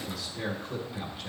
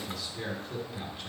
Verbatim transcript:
Spare clip pouch.